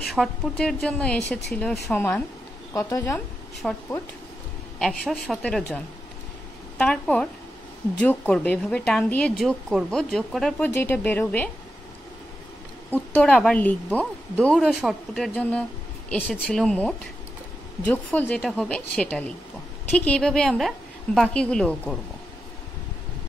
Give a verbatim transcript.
শর্টপুটের জন্য এসেছিল সমান কতজন শর্টপুট একশো সতেরো জন। তারপর যোগ করবে, এভাবে টান দিয়ে যোগ করব, যোগ করার পর যেটা বেরোবে উত্তর আবার লিখব। দৌড় ও শর্টপুটের জন্য এসেছিল মোট, যোগফল যেটা হবে সেটা লিখব। ঠিক এইভাবে আমরা বাকিগুলোও করব।